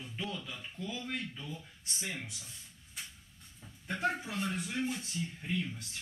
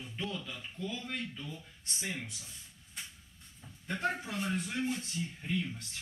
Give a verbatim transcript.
додатковий до синуса. Тепер проаналізуємо ці рівності.